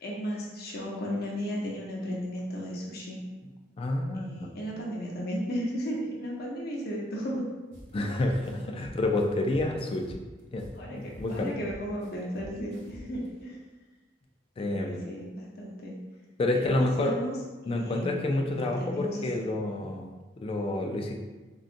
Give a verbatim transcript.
Es más, yo con una amiga tenía un emprendimiento de sushi eh, en la pandemia también. En la pandemia hice de todo. Repostería, sushi. Ya, Ahora que, buen ahora que camino. me pongo a pensar, sí. Pero Eh, sí, bastante. pero es que a lo Eh, mejor hacíamos no encuentras eh, que es mucho trabajo porque emprendimientos. lo, lo, lo hiciste.